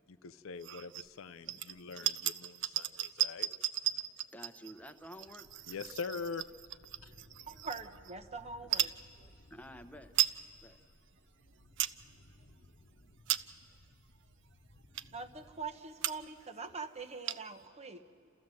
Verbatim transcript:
You could say whatever sign you learned your moon sign is, right? Got you. That's the homework? Yes, sir. Homework. That's the homework. All right, bet. bet. Other questions for me? Because I'm about to head out quick.